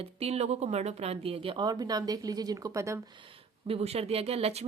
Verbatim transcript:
तीन लोगों को मरणोपरांत दिया गया। और भी नाम देख लीजिए जिनको पद्म विभूषण दिया गया। लक्ष्मी